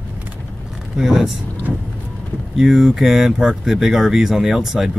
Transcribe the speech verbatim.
Look at this. You can park the big R Vs on the outside.